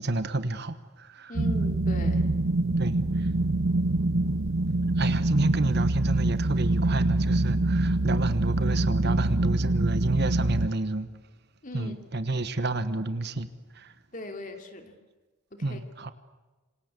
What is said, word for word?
真的特别好。嗯，对。对。哎呀，今天跟你聊天真的也特别愉快呢，就是聊了很多歌手，聊了很多这个音乐上面的内容。嗯，嗯感觉也学到了很多东西。对，我也是。OK。嗯，好。